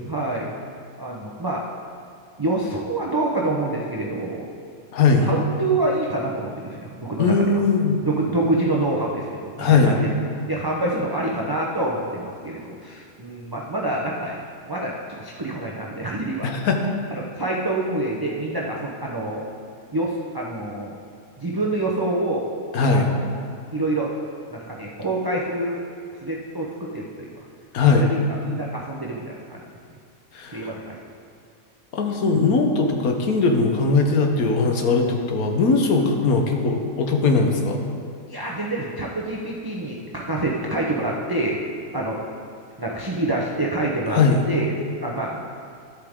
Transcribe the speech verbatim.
はい。あの、まあ、予想はどうかと思うんですけれども、はい。ハウトゥーはいいかなと思ってるんですよ、僕うーの中では。ん。独独自のノウハウですけど、はい。なんで、で、販売するのもありかなとは思ってますけれど、うん、ままだなんか、まだちょっとしっくりこないなみたいな感じで今、あの、サイト運営でみんながその、あの、よあの、自分の予想を、はい。あの、いろいろ、なんかね、公開するスレッドを作っているというか、それではい。今みんな遊んでるみたいな感じですね。令和の会社。あの、そのノートとか Kindle も考えてたっていうお話があるってことは、文章を書くのは結構お得意なんですか？いや、全然チャット ジーピーティー に書かせ書いてもらって、あの、なんか指示出して書いてもらはい。って、あまあ、